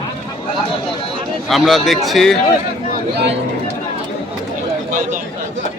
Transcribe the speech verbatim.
আমরা দেখছি